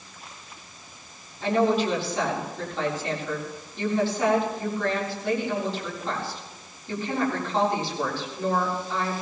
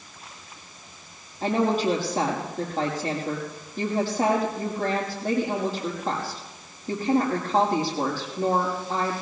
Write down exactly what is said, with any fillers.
"I know what you have said," replied Sandford; "you have said you grant Lady Elmwood's request—you cannot recall these words, nor I.